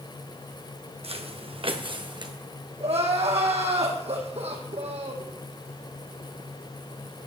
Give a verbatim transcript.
(no speech)